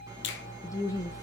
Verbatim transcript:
Using the